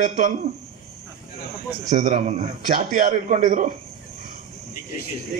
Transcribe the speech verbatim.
ಸಿದ್ದರಾಮಣ್ಣ ಚಾಟಿ ಯಾರು ಇಟ್ಕೊಂಡಿದ್ರು?